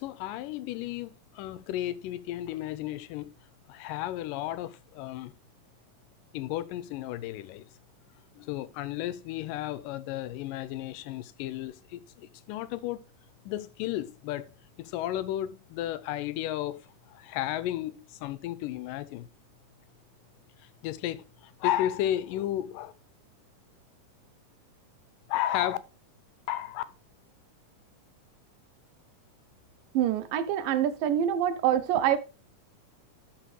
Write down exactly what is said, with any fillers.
So I believe uh, creativity and imagination have a lot of um, importance in our daily lives. So unless we have uh, the imagination skills, it's it's not about the skills, but it's all about the idea of having something to imagine. Just like people say, you have. Hmm, I can understand. You know what? Also, I